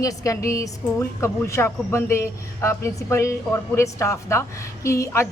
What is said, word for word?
senior secondary school ਕਬੂਲ ਸ਼ਾਹ ਖੁੱਬਨ ਦੇ principal ਔਰ ਪੂਰੇ ਸਟਾਫ ਦਾ ਕਿ ਅੱਜ